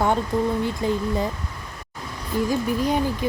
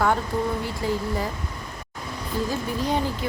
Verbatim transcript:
காரத்தூளும் வீட்டில் இல்லை. இது பிரியாணிக்கு